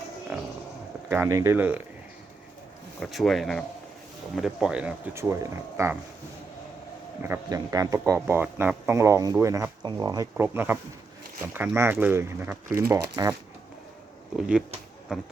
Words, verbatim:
จัดการเองได้เลยก็ช่วยนะครับผมไม่ได้ปล่อยนะครับจะช่วยนะครับตามนะครับอย่างการประกอบบอร์ดนะครับต้องลองด้วยนะครับต้องลองให้ครบนะครับสำคัญมากเลยนะครับพื้นบอร์ดนะครับตัวยึด